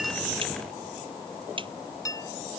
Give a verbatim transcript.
(no speech)